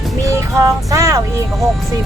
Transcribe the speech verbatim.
มีคลองเศร้าอีกหกสิบ